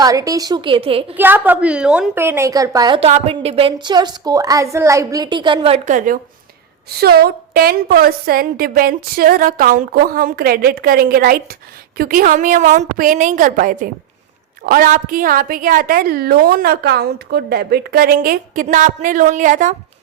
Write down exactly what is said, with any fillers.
Authority issue किए थे कि आप अब लोन पे नहीं कर पाए हो तो आप इन डिबेंचर्स को एज अ लाइबिलिटी कन्वर्ट कर रहे हो। सो टेन परसेंट डिबेंचर अकाउंट को हम क्रेडिट करेंगे, राइट, क्योंकि हम ये अमाउंट पे नहीं कर पाए थे। और आपकी यहाँ पे क्या आता है, लोन अकाउंट को डेबिट करेंगे। कितना आपने लोन लिया था,